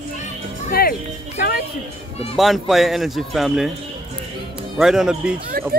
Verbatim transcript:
Hey, the Bonfire Energy family, right on the beach of